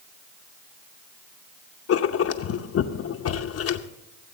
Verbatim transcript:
(no speech)